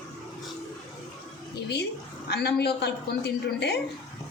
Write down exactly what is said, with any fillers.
ఇవి అన్నంలో కలుపుకొని తింటుంటే